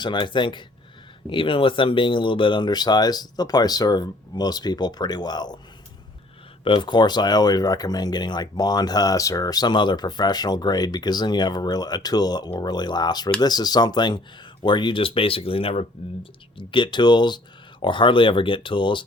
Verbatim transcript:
And I think even with them being a little bit undersized, they'll probably serve most people pretty well. But of course, I always recommend getting like Bond Huss or some other professional grade, because then you have a, real, a tool that will really last. Where this is something where you just basically never get tools or hardly ever get tools.